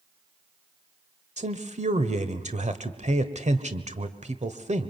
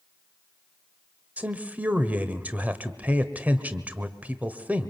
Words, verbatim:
It's infuriating to have to pay attention to what people think